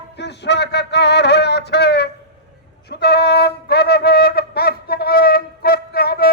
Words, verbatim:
দৃশ্য একাকার হয়ে আছে। সুতরাং গণভোট বাস্তবায়ন করতে হবে।